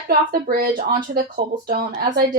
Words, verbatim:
off the bridge onto the cobblestone. As I did